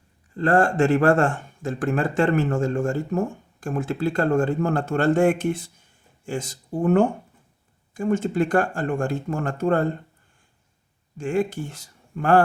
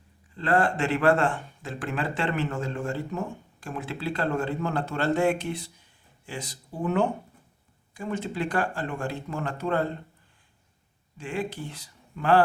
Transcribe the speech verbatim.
La derivada del primer término del logaritmo que multiplica al logaritmo natural de x es uno que multiplica al logaritmo natural de x más